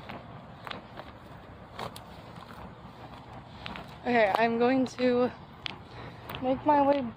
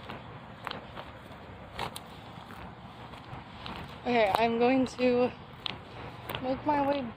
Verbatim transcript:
Okay, I'm going to make my way